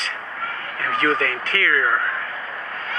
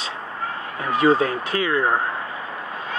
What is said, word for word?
and view the interior.